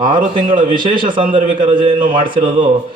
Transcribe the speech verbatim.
ಆರು ತಿಂಗಳ ವಿಶೇಷ ಸಾಂದರ್ಭಿಕ ರಜೆಯನ್ನು ಮಾಡಿಸಿರೋದು